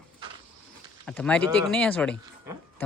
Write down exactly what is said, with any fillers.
તમારી રીતે નહીં હસોડી